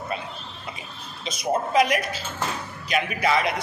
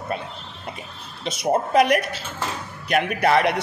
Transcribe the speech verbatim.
pallet. Okay. The short pallet can be tied as a